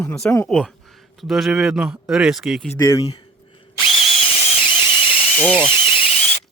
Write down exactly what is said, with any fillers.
На цьому, о, тут навіть видно риски якісь дивні. О!